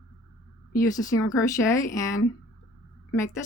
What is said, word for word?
use a single crochet and make this.